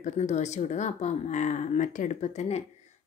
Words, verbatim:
അടുപ്പത്ത് നിന്ന് ദോശ ഇടുക. അപ്പം മറ്റേ അടുപ്പത്ത് തന്നെ